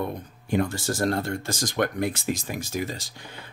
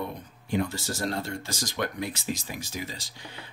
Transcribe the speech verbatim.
you know, this is another, this is what makes these things do this.